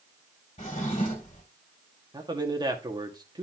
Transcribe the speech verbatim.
Half a minute afterwards, two